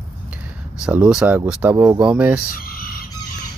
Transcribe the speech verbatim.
Saludos a Gustavo Gómez.